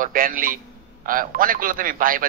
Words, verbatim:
ব্যানলি অনেকগুলোতে আমি ভাইবা